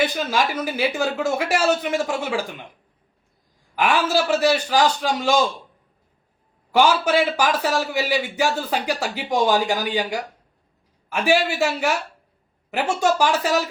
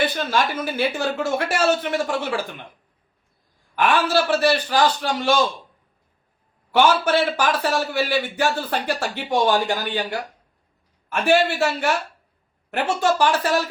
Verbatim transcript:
నాటి నుండి నేటి వరకు కూడా ఒకటే ఆలోచన మీద పరుగులు పెడుతున్నారు. ఆంధ్రప్రదేశ్ రాష్ట్రంలో కార్పొరేట్ పాఠశాలలకు వెళ్ళే విద్యార్థుల సంఖ్య తగ్గిపోవాలి గణనీయంగా. అదేవిధంగా ప్రభుత్వ పాఠశాలలకు